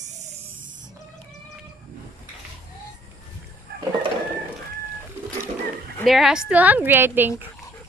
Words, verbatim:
They're still hungry, I think.